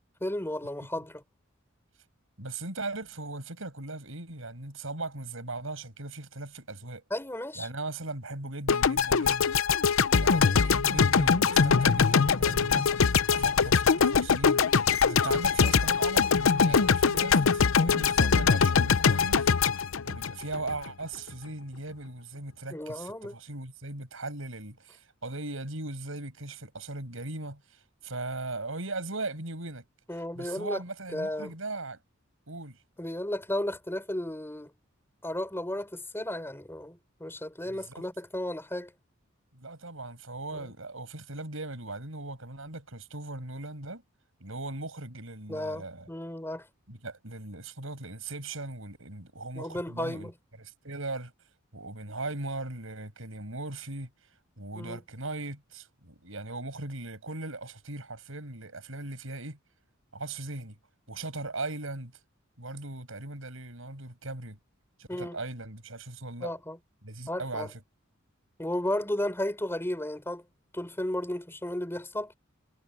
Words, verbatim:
فيلم ولا محاضرة؟ بس انت عارف هو الفكره كلها في ايه؟ يعني انت صوابعك مش زي بعضها، عشان كده في اختلاف في الاذواق. أيوة ماشي. يعني انا مثلا بحبه جدا جدا جدا، انت بتحبه جدا جدا وبتستمتع بيه جدا، لكن انا ما بستمتعش بيه بالتفاصيل. انت عندك في افلام عربي، يعني في ناس مثلا تقعد تتفرج على شغل كويس وبيبقى فيها وقع عصف ذهني جامد، وازاي بتركز في اه ماشي. التفاصيل، وازاي بتحلل القضيه دي، وازاي بيكتشف الاثار الجريمه. فهي اذواق بيني وبينك. هو بس بيقول هو لك عامه المخرج ده، قول. بيقول لك لولا اختلاف الآراء لبارت السلع، يعني مش هتلاقي الناس كلها بالظبط. تجتمع على حاجة. لا طبعا، فهو لا، هو في اختلاف جامد. وبعدين هو كمان عندك كريستوفر نولان ده، اللي هو المخرج لل لا مم، عارف. بتاع لل اسمه دوت لانسبشن، وهو مخرج برضه اوبنهايمر. انترستيلر، واوبنهايمر لكيليان مورفي، مم. ودارك نايت. يعني هو مخرج لكل الاساطير حرفيا، الافلام اللي فيها ايه، عصف ذهني. وشاتر ايلاند برضه تقريبا ده ليوناردو دي كابريو. شاتر مم. ايلاند مش عارف شفته ولا اه لا. اه، لذيذ قوي عارف على عارف. فكرة. وبرضه ده نهايته غريبة، يعني تقعد طول الفيلم برضه انت مش فاهم ايه اللي بيحصل.